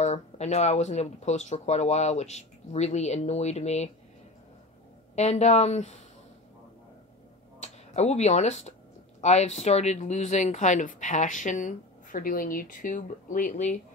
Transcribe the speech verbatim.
I know I wasn't able to post for quite a while, which really annoyed me. And, um, I will be honest, I have started losing kind of passion for doing YouTube lately.